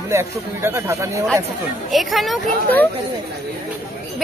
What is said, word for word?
একশো কুড়ি টাকা, ঢাকা নিয়ে হলে একশো চল্লিশ। এখানেও কিন্তু